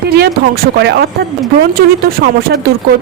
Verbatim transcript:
Bacteria ধ্বংস করে, অর্থাৎ ব্রণজনিত সমস্যা দূর করবে।